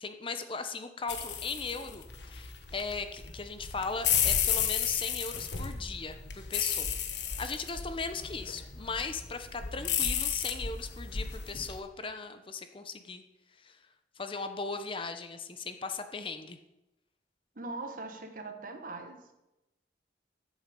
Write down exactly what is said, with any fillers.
Tem, mas, assim, o cálculo em euro é, que, que a gente fala é pelo menos cem euros por dia, por pessoa. A gente gastou menos que isso, mas para ficar tranquilo, cem euros por dia por pessoa para você conseguir fazer uma boa viagem, assim, sem passar perrengue. Nossa, eu achei que era até mais.